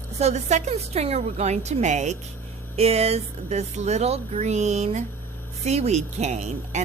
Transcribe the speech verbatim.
So the second stringer we're going to make is this little green seaweed cane, and